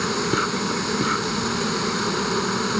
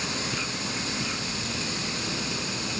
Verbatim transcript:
(no speech)